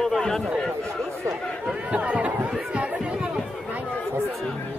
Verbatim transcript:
Oder Jan? Fast zehn.